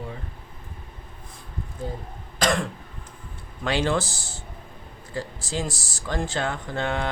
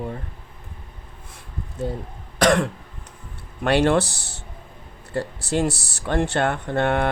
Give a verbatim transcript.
then minus since kuan siya na